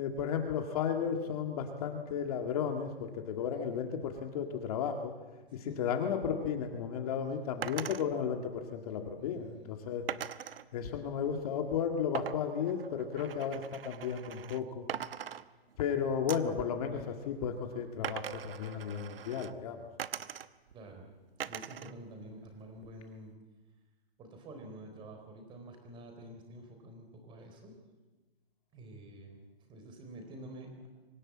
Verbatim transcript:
Eh, por ejemplo, Fiverr son bastante ladrones porque te cobran el veinte por ciento de tu trabajo y si te dan una propina, como me han dado a mí, también te cobran el veinte por ciento de la propina. Entonces, eso no me gusta. Upwork lo bajó a diez, pero creo que ahora está cambiando un poco. Pero bueno, por lo menos así puedes conseguir trabajo también a nivel mundial, digamos. Claro, y es importante también armar un buen portafolio, ¿no?, de trabajo. Ahorita más que nada también estoy enfocando un poco a eso. Eh, pues estoy metiéndome